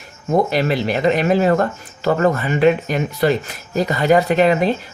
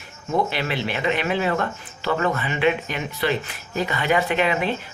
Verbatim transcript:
वो M L में, अगर एम एल में होगा तो आप लोग हंड्रेड यानी सॉरी एक हज़ार से क्या कर देंगे